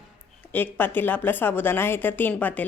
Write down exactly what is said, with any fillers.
एक पातेला आपला साबुदाणा आहे तर तीन पातेला